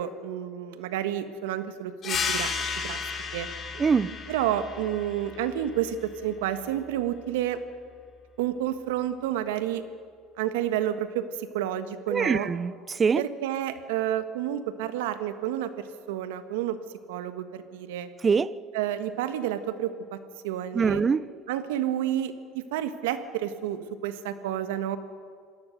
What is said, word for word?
Mhmm, magari sono anche soluzioni più dra più drastiche, Mh. però, mhmm, anche in queste situazioni qua è sempre utile un confronto magari anche a livello proprio psicologico, no, Mh, sì. perché, uhm, comunque parlarne con una persona, con uno psicologo per dire, Sì. uhm, gli parli della tua preoccupazione, Mh. anche lui ti fa riflettere su su questa cosa, no?